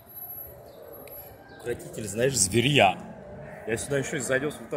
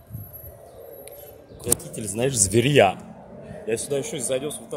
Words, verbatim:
Укротитель, знаешь, зверья. Я сюда еще занес вот